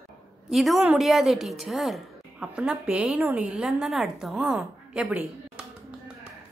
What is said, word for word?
இதுவும் முடியாதே டீச்சர். அப்படின்னா பெயின் ஒன்று இல்லைன்னு தானே அர்த்தம்? எப்படி?